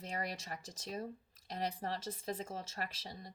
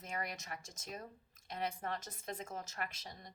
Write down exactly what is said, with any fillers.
very attracted to. And it's not just physical attraction,